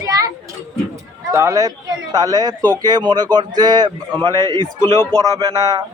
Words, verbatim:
তাহলে তাহলে তোকে মনে কর যে মানে স্কুলেও পড়াবে না,